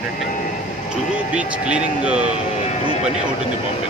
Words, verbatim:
Beach cleaning group అని ఒకటి ఉంది బాంబేలో.